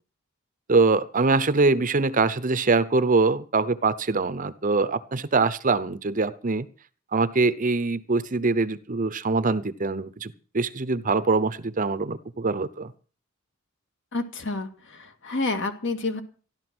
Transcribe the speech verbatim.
তো আমি আসলে এই বিষয় নিয়ে কার সাথে যে শেয়ার করব কাউকে পাচ্ছিলাম না। তো আপনার সাথে আসলাম যদি আপনি আমাকে এই পরিস্থিতি থেকে একটু সমাধান দিতেন, কিছু বেশ কিছু যদি ভালো পরামর্শ দিতেন আমার অনেক উপকার হতো। আচ্ছা। হ্যাঁ, আপনি যেভাবে